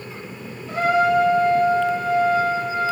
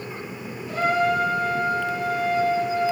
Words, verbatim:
(no speech)